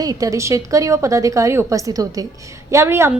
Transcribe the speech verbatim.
इत्यादी शेतकरी व पदाधिकारी उपस्थित होते। यावेळी आमदार